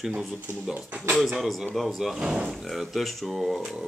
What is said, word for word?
чинного законодавства. Я зараз згадав за те, що